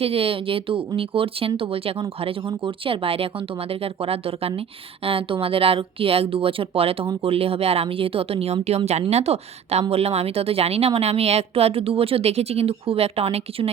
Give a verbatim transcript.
যে যেহেতু উনি করছেন তো বলছে এখন ঘরে যখন করছি আর বাইরে এখন তোমাদেরকে আর করার দরকার নেই, তোমাদের আর কি এক দু বছর পরে তখন করলে হবে। আর আমি যেহেতু অত নিয়ম টিয়ম জানি না তো তা আমি বললাম আমি তো অত জানি না, মানে আমি একটু আধটু দু বছর দেখেছি কিন্তু খুব একটা অনেক কিছু না